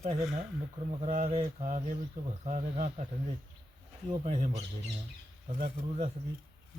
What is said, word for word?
ਪੈਸੇ ਨਾ ਮੁੱਕਰ ਮੁਕਰਾ ਕੇ ਖਾ ਕੇ ਵਿੱਚੋਂ ਖਾ ਕੇ ਗਾਂ ਘੱਟ ਦੇ ਕਿ ਉਹ ਪੈਸੇ ਮੁੜਦੇ ਨਹੀਂ ਬੰਦਾ ਕਰੂ ਦੱਸ ਕੀ